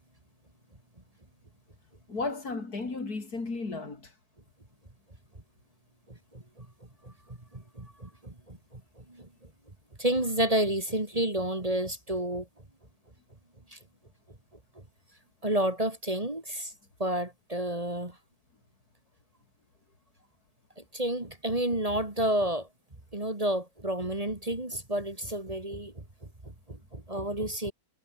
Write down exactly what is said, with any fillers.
What's something you recently learned? Things that I recently learned is to a lot of things, but uh, I think, I mean, not the, you know, the prominent things, but it's a very, uh, what do you say?